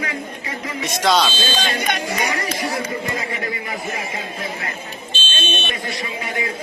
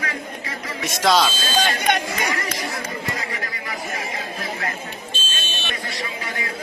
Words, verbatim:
star